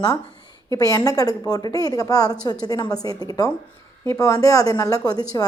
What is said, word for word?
தான். இப்போ எண்ணெய் கடுகு போட்டுட்டு இதுக்கப்புறம் அரைச்சி வச்சதே நம்ம சேர்த்துக்கிட்டோம். இப்போ வந்து அது நல்லா கொதிச்சு